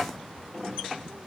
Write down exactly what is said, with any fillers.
(no speech)